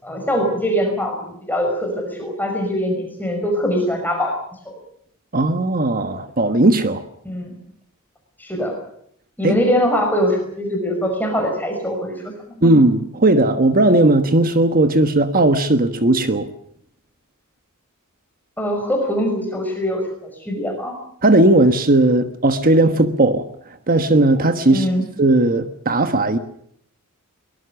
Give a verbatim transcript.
呃，像我们这边的话，我们比较有特色的是，我发现这边年轻人都特别喜欢打保龄球。哦，保龄球。嗯，是的。你们那边的话会有什么？就是比如说偏好的台球，或者说什么？嗯，会的。我不知道你有没有听说过，就是澳式的足球。呃，和普通足球是有什么区别吗？它的英文是 Australian Football，但是呢，它其实嗯是打法